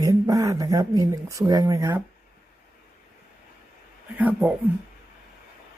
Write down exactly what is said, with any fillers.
เหรียญบาทนะครับมีหนึ่งเฟืองนะครับนะครับผม